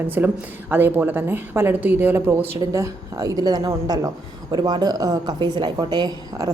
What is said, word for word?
ും അതേപോലെ തന്നെ പലയിടത്തും ഇതേപോലെ ബ്രോസ്റ്റഡിൻ്റെ ഇതിൽ തന്നെ ഉണ്ടല്ലോ. ഒരുപാട് കഫേസിലായിക്കോട്ടെ